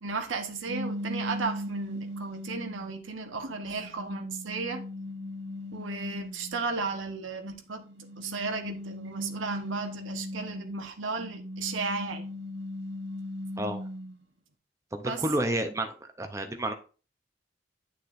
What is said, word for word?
إن واحدة أساسية والتانية أضعف من القوتين النوويتين الأخرى اللي هي القومنسية، وبتشتغل على النطاقات قصيرة جدا ومسؤولة عن بعض الأشكال الإضمحلال الإشعاعي. اه طب ده بس كله هي مع... دي المعلومات